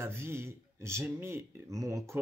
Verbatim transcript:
La vie, j'ai mis mon corps